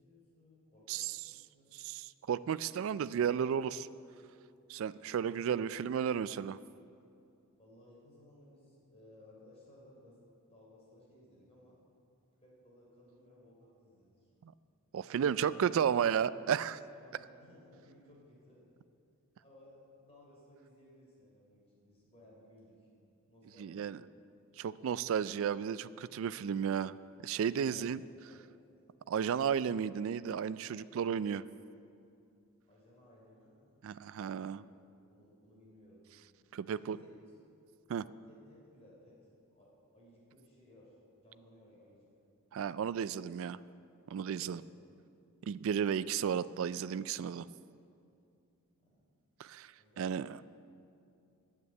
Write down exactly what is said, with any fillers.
Korkmak istemem de diğerleri olur. Sen şöyle güzel bir film öner mesela. Vallahi yakın zamanda biz e, arkadaşlarla biraz dalmasına şey izledik ama köpek balığı kanırmaya olmaz izledik. O film çok kötü ama ya. O film çok kötü ama dalgasına izleyebilirsin yani o film için. Biz bayağı bir güldük. Nostalji Yani oldu. çok nostalji ya. Bir de çok kötü bir film ya. Şey de izleyin. Ajan Aile miydi neydi? Aynı çocuklar oynuyor. Ajan Aile mi? Ha, ha. Bunu, bunu bilmiyorum. Köpek bu. Şey Heh. net, net güzel. Net a- ayıcıklı bir şey var. Canlanıyor ay- ayıcık. Ha, onu da izledim ya. Onu da izledim. İlk biri ve ikisi var hatta izledim ikisini de. Yani Yani